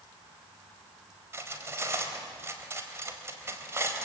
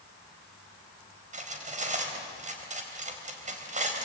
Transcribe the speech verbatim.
(no speech)